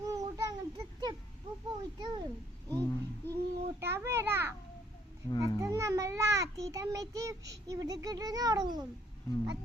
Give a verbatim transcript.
ഇങ്ങോട്ട് അങ്ങനത്തെ സ്റ്റെപ്പ് പോയിട്ട് ഇങ്ങോട്ടാ വരാ. അത് നമ്മൾ ആദ്യത്തെ അമ്മയ്ക്ക് ഇവിടെ കിട്ടുന്ന തുടങ്ങും.